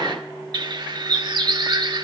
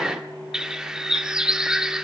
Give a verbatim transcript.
(no speech)